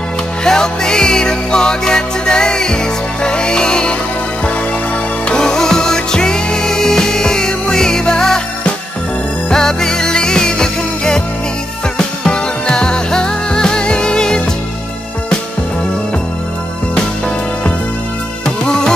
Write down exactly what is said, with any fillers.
Help me to forget today's pain. Ooh, dream weaver, I believe you can get me through the night. Ooh.